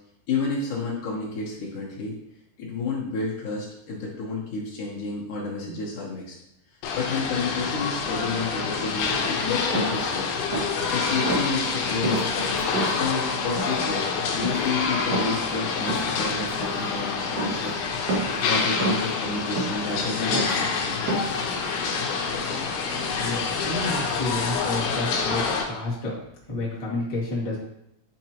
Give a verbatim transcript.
Even if someone communicates frequently, it won't build trust if the tone keeps changing or the messages are mixed. But when communication is steady and predictable, it makes people safe. It safety is secure. It's not positive. You feel people use trust not because of certain circumstances, but because of communication that isn't consistent. And I have experienced that trust breaks faster when communication does